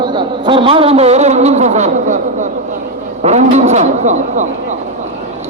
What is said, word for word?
sir மாடு வந்து ஒரு ரெண்டு நிமிஷம் சார் ரெண்டு நிமிஷம்